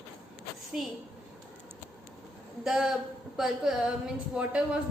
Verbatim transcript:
See, the purple uh, means water was